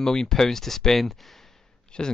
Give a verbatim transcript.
million pounds to spend.